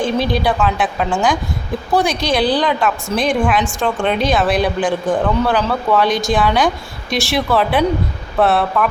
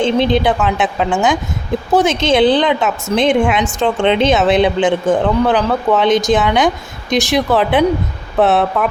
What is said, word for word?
இமீடியட்டாக காண்டாக்ட் பண்ணுங்கள். இப்போதைக்கு எல்லா டாப்ஸுமே ஹேண்ட் ஸ்டாக் ரெடி அவைலபிள் இருக்குது. ரொம்ப ரொம்ப குவாலிட்டியான டிஷ்யூ காட்டன் பாப்